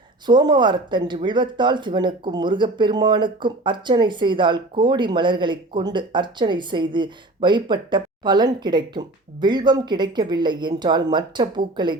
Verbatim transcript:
சோமவாரத்தன்று வில்வத்தால் சிவனுக்கும் முருகப்பெருமானுக்கும் அர்ச்சனை செய்தால் கோடி மலர்களை கொண்டு அர்ச்சனை செய்து வழிபட்ட பலன் கிடைக்கும். வில்வம் கிடைக்கவில்லை என்றால் மற்ற பூக்களை